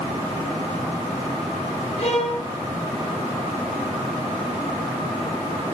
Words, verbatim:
(no speech)